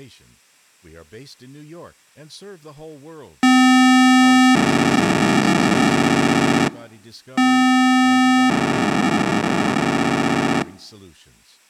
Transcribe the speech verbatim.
We are based in New York and serve the whole world. Our antibody discovery, antibody solutions.